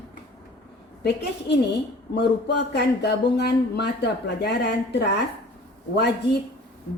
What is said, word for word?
Pakej ini merupakan gabungan mata pelajaran teras, wajib